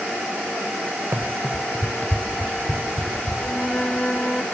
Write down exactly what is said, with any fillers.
(no speech)